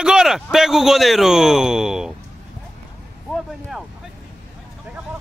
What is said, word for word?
Agora, pega o goleiro. Boa, Daniel.